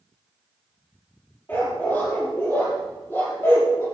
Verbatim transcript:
(no speech)